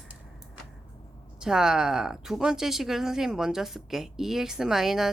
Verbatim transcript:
자, 두 번째 식을 선생님 먼저 쓸게. 이 엑스 마이너스